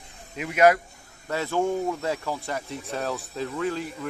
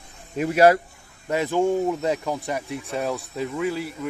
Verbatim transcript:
Here we go. There's all of their contact details. They really, really